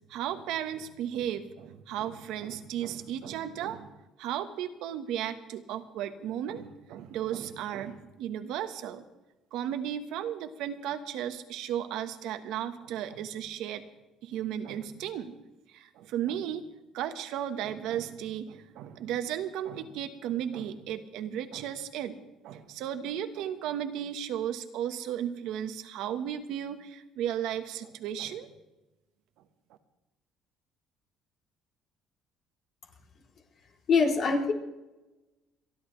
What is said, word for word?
How parents behave, how friends tease each other, how people react to awkward moments, those are universal. Comedy from different cultures show us that laughter is a shared human instinct. For me, cultural diversity doesn't complicate comedy, it enriches it. So, do you think comedy shows also influence how we view real life situation? Yes, I think